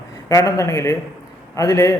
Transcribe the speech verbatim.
കാരണം എന്താണെങ്കിൽ അതിൽ